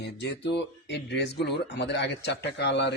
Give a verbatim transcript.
যেহেতু এই ড্রেসগুলোর আমাদের আগের চারটা কালার